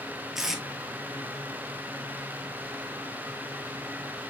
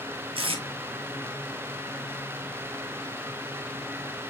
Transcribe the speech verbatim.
(no speech)